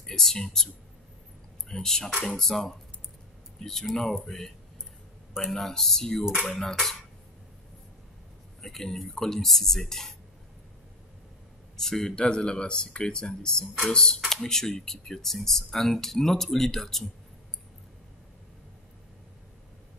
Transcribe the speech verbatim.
et surtout un chaque exemple. Did you know of a Binance, C E O of Binance? Okay, we call him C Z. So that's all about security and this thing. Just make sure you keep your things, and not only that too.